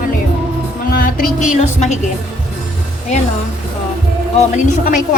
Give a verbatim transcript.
ano yun, mga three kilos mahigit. Ayan o. Oh. Oh, malinis yung kamay ko.